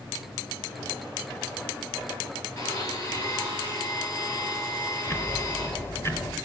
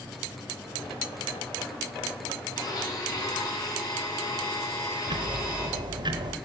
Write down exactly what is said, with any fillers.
(no speech)